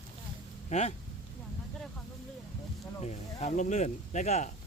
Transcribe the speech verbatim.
ฮะอย่างนั้นก็ได้ความร่มรื่นความร่มรื่นแล้วก็